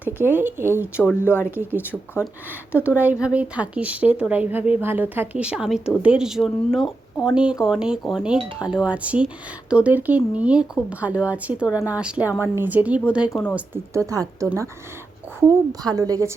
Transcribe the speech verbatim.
থেকে এই চললো আর কি কিছুক্ষণ। তো তোরা এইভাবেই থাকিস রে, তোরা এইভাবেই ভালো থাকিস। আমি তোদের জন্য অনেক অনেক অনেক ভালো আছি, তোদেরকে নিয়ে খুব ভালো আছি। তোরা না আসলে আমার নিজেরই বোধহয় কোনো অস্তিত্ব থাকতো না। খুব ভালো লেগেছে।